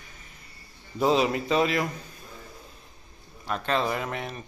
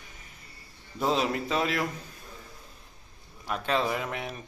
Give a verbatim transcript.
Dos dormitorios. Acá duermen